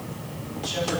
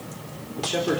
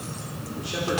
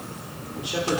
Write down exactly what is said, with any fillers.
Shepherd